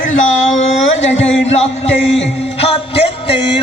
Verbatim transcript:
lờ dày dày lọt chi hết chết tì